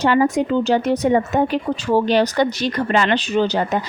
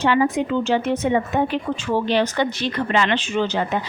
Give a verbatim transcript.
अचानक से टूट जाती है। उसे लगता है कि कुछ हो गया है, उसका जी घबराना शुरू हो जाता है।